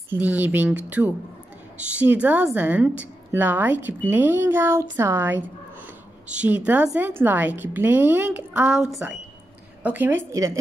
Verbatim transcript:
sleeping too. She doesn't like playing outside. She doesn't like playing outside. اوكي مس، اذا